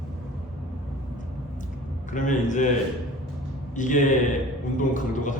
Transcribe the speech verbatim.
그러면 이제 이게 운동 강도가